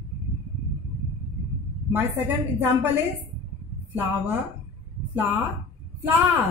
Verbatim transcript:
My second example is flower, flower, flower.